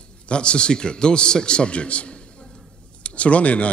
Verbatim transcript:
That's the secret, those six subjects. So Ronnie and I